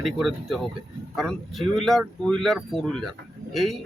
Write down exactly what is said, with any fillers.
গাড়ি করে দিতে হবে, কারণ three wheeler, two wheeler, four wheeler এই